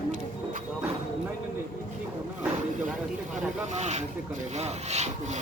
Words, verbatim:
नहीं नहीं नहीं ठीक है ना, जब ऐसे करेगा ना ऐसे करेगा